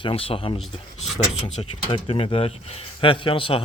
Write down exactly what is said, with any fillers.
Yanı sahəmizdir. Sizlər üçün çəkib təqdim edək. Həyətyanı sahəmiz